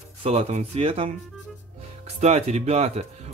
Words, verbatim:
салатовым цветом. Кстати, ребята,